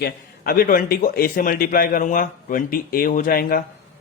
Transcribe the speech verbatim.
ठीक है। अब ये ट्वेंटी को ए से मल्टीप्लाई करूंगा, ट्वेंटी ए हो जाएगा,